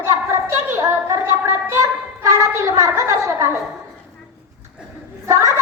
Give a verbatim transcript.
त्या प्रत्येक तर त्या प्रत्येक काळातील मार्गदर्शक आहे. समाज